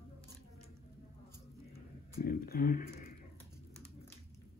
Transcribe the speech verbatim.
There we go.